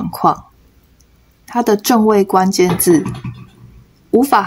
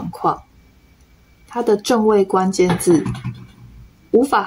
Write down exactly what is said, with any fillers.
况，它的正位关键字无法